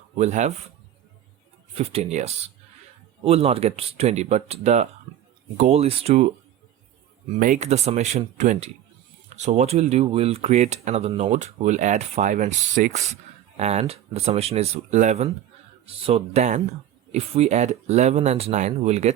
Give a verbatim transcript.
will have fifteen years. Will not get twenty, but the goal is to make the summation twenty. So what we'll do, we'll create another node, we'll add five and six, and the summation is eleven. So then if we add eleven and nine, we'll get